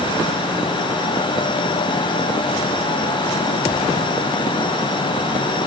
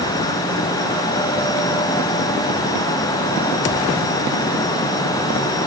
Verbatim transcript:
(no speech)